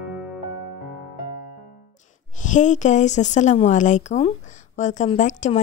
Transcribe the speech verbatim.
Hey guys, assalamu alaikum. Welcome back to my